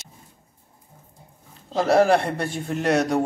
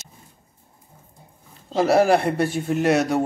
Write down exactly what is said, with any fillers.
الآن أحبتي في الله،